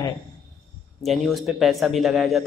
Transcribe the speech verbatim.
है, यानी उस पर पैसा भी लगाया जाता है।